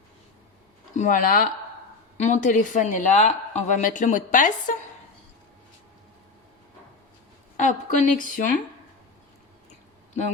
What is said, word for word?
Voilà, mon téléphone est là. On va mettre le mot de passe. Hop, connexion.